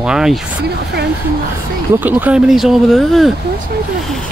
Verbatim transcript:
Life. Have you got a friend from that seat? Look at look how many's over there.